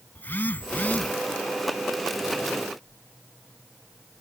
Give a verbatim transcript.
(no speech)